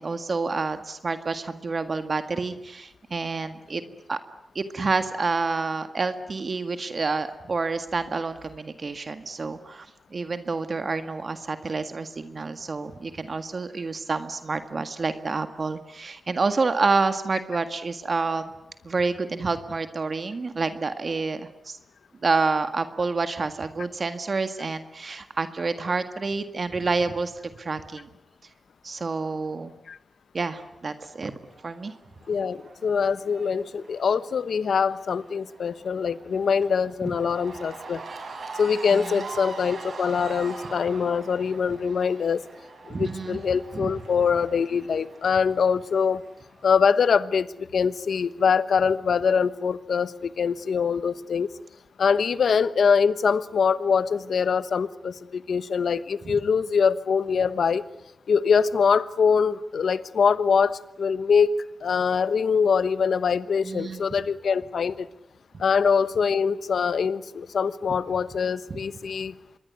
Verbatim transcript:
Also, uh, smartwatch have durable battery, and it uh, it has a L T E, which uh, or standalone communication. So even though there are no uh, satellites or signals, so you can also use some smartwatch like the Apple. And also, uh, smartwatch is uh, very good in health monitoring, like the uh, s- the Apple Watch has a good sensors and accurate heart rate and reliable sleep tracking. So yeah, that's it for me. Yeah, so as you mentioned, also we have something special like reminders and alarms as well. So we can set Mm-hmm. some kinds of alarms, timers, or even reminders, which will Mm-hmm. helpful for our daily life. And also uh, weather updates, we can see where current weather and forecast, we can see all those things. And even uh, in some smart watches, there are some specification like if you lose your phone nearby, you, your smartphone like smartwatch will make a ring or even a vibration so that you can find it. And also in uh, in some smartwatches we see